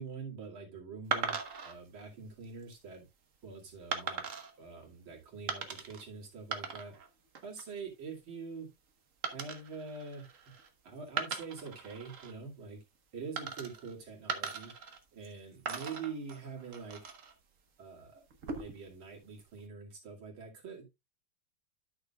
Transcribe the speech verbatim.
one, but like the Roomba uh, vacuum cleaners that, well, it's a mop um, that clean up the kitchen and stuff like that. I'd say if you have, uh, I would I'd say it's okay, you know, like it is a pretty cool technology, and maybe having like uh maybe a nightly cleaner and stuff like that could